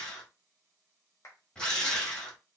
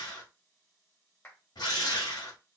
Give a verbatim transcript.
(no speech)